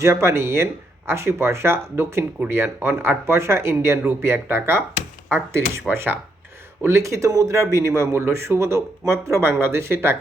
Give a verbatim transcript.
জাপানি ইয়েন আশি পয়সা, দক্ষিণ কোরিয়ান অন আট পয়সা, ইন্ডিয়ান রুপি এক টাকা আটত্রিশ পয়সা। উল্লিখিত মুদ্রার বিনিময় মূল্য শুধুমাত্র বাংলাদেশে টাকা